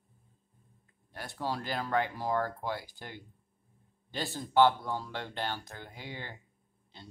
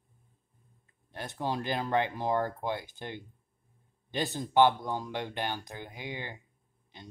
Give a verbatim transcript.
That's going to generate more earthquakes too. This one's probably going to move down through here